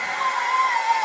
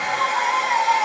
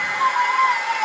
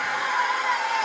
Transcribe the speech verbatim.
(no speech)